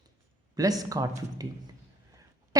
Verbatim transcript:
plus cot fifteen.